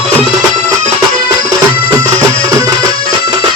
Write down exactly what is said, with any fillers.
(no speech)